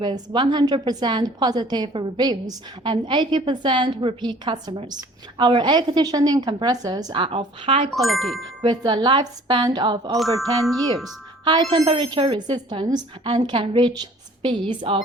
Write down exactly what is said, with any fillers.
with one hundred percent positive reviews and eighty percent repeat customers. Our air conditioning compressors are of high quality with a lifespan of over ten years, high temperature resistance, and can reach speeds of